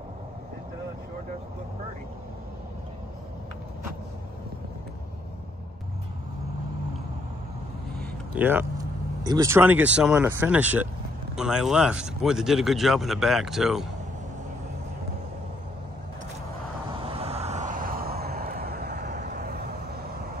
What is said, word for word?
It uh, sure does look pretty. Yeah, he was trying to get someone to finish it when I left. Boy, they did a good job in the back too.